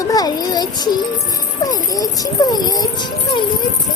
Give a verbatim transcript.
ভালো আছি ভালো আছি ভালো আছি ভালো আছি